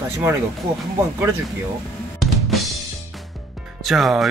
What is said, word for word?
다시마를 넣고 한번 끓여줄게요. 자,